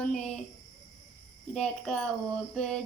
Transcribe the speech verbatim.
দেখা হবে।